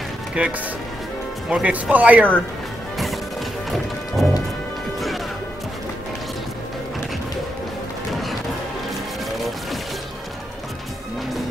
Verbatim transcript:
Kicks. More kicks. Fire!